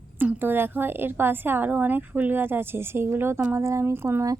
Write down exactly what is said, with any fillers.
তো দেখো এর পাশে আরও অনেক ফুল গাছ আছে, সেইগুলোও তোমাদের আমি কোনো